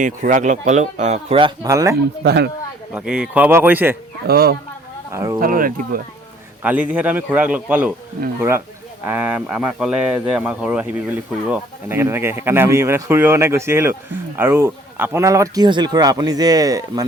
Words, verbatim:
খুৰাক লগ পালোঁ। খুৰা ভালনে? ভাল। বাকী খোৱা বোৱা কৰিছে? অঁ। আৰু ৰাতিপুৱা কালি যিহেতু আমি খুৰাক লগ পালোঁ, খুৰাক আমাক ক'লে যে আমাৰ ঘৰো আহিবি বুলি ফুৰিব এনেকৈ তেনেকৈ, সেইকাৰণে আমি মানে ফুৰিব মানে গুচি আহিলোঁ। আৰু আপোনাৰ লগত কি হৈছিল খুৰা? আপুনি যে মানে